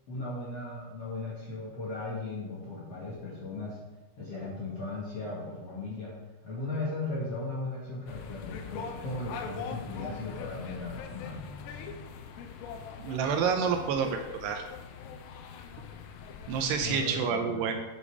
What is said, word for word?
una buena, una buena acción por alguien o por varias personas, ya sea en tu infancia o por tu familia. ¿Alguna vez has realizado una buena acción caritativa por todo lo que has hecho en tu vida ha sido para ayudar a alguien más? La verdad no lo puedo recordar. No sé si he hecho algo bueno.